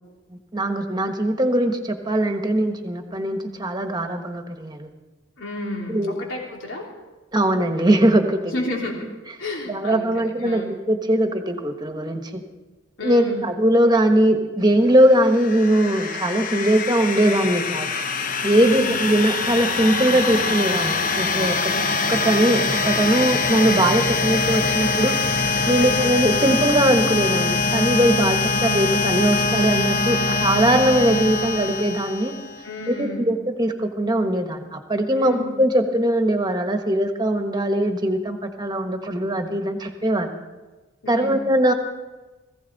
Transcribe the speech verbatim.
నా గు నా జీవితం గురించి చెప్పాలంటే నేను చిన్నప్పటి నుంచి చాలా గారాబంగా పెరిగాను. హ్మ్. హ్మ్. ఒక్కటే కూతురా? అవునండి. ఒకటే. గారాబం ఓకే. అంటే మనకు హ్మ్. గుర్తొచ్చేది ఒకటే కూతురు గురించి. నేను హ్మ్. చదువులో గాని, దేనిలో గాని నేను చాలా సీరియస్‌గా ఉండేదాన్ని కాదు. ఏది జరిగినా చాలా సింపుల్‌గా తీసుకునేదాన్ని. ఇప్పుడు ఒక ఒకతను ఒకతను నన్ను బాధ పెట్టనికి వచ్చినప్పుడు నేను తనని సింపుల్‌గా అనుకునేదాన్ని. తను ఈరోజు బాధపడితే రేపు తనే వస్తాడు అన్నట్టు సాధారణమైన జీవితం గడిపేదాన్ని. ఏది హ్మ్. సీరియస్‌గా తీసుకోకుండా ఉండేదాన్ని. అప్పటికి మా హ్మ్. అమ్మోళ్ళు చెప్తూనే ఉండేవారు. అలా సీరియస్‌గా ఉండాలి. జీవితం పట్ల అలా ఉండకూడదు. అది ఇది అని చెప్పేవారు. హ్మ్. తర్వాత నా